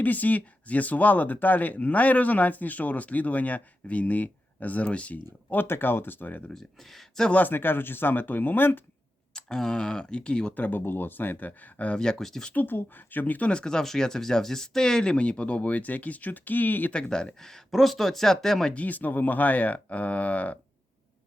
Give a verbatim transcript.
бі бі сі з'ясувала деталі найрезонанснішого розслідування війни з Росією. От така от історія, друзі. Це, власне кажучи, саме той момент, який от треба було, знаєте, в якості вступу, щоб ніхто не сказав, що я це взяв зі стелі, мені подобаються якісь чутки і так далі. Просто ця тема дійсно вимагає